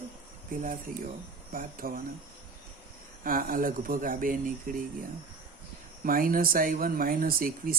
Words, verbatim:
પેલા થઈ ગયો બાદ થવાના. આ અલગ ભગ આ બે નીકળી ગયા. માઇનસ આઈ વન માઇનસ એકવીસ